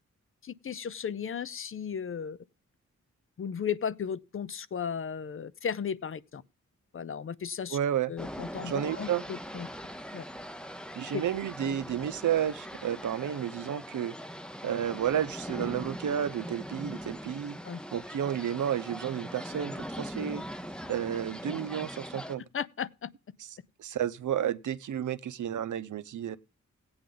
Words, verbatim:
Cliquez sur ce lien si, heu, vous ne voulez pas que votre compte soit, heu, fermé par exemple. Voilà, on m'a fait ça sur, Ouais, ouais, heu, en tant j'en ai eu plein. voilà. J'ai même eu des des messages, heu, par mail me disant que, heu, voilà, je suis un avocat de tel pays, de tel pays. Mon client, il est mort et j'ai besoin d'une personne pour transférer, heu, deux millions sur son compte. Ç ça se voit à des kilomètres que c'est une arnaque, je me dis, heu